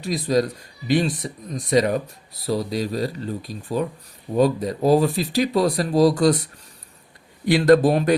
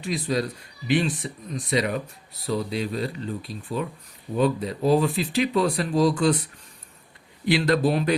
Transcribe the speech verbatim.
factories were being set up, so they were looking for work there. Over fifty percent workers in the Bombay